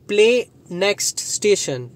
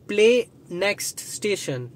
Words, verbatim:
Play next station.